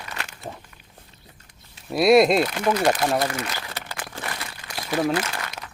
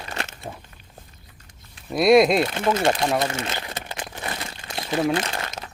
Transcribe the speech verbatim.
자, 에헤이, 한 봉지가 다 나가버립니다. 그러면은